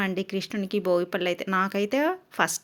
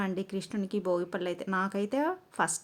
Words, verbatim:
అండి కృష్ణునికి భోగిపళ్ళు అయితే నాకైతే ఫస్ట్